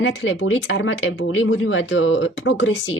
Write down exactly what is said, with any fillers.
განათლებული, წარმატებული, მუდმივად პროგრესი